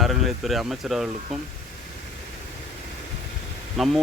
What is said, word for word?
அறநிலையத்துறை அமைச்சர் அவர்களுக்கும் நம்ம